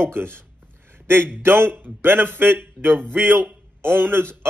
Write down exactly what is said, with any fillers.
They don't benefit the real owners of